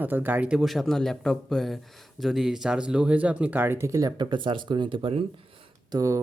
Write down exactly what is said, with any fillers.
অর্থাৎ গাড়িতে বসে আপনার ল্যাপটপ যদি চার্জ লো হয়ে যায় আপনি গাড়ি থেকে ল্যাপটপটা চার্জ করে নিতে পারেন। তো